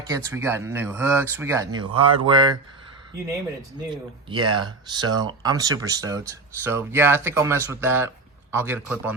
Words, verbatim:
brackets, we got new hooks, we got new hardware. You name it, it's new. Yeah, so I'm super stoked. So yeah, I think I'll mess with that. I'll get a clip on